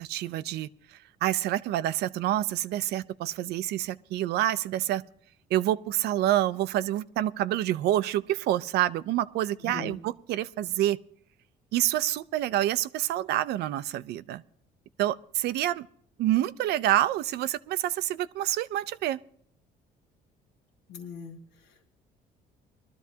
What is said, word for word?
Tativa de: "Ai, será que vai dar certo? Nossa, se der certo eu posso fazer isso, isso e aquilo. Ai, se der certo eu vou para o salão, vou fazer vou pintar meu cabelo de roxo", o que for, sabe, alguma coisa que: "Ah, eu Uhum. vou querer fazer". Isso é super legal e é super saudável na nossa vida. Então, seria muito legal se você começasse a se ver como a sua irmã te vê. É.